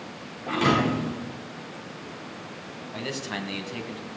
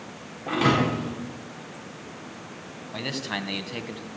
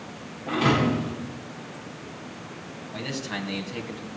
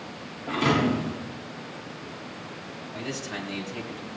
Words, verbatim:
Like this time, then you take it